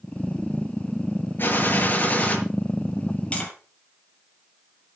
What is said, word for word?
(no speech)